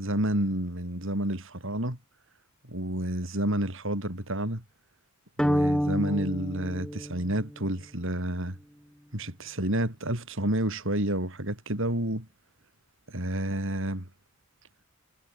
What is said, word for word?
زمن من زمن الفراعنة، والزمن الحاضر بتاعنا، وزمن التسعينات وال مش التسعينات، ألف وتسعمية وشوية وحاجات كده و آه،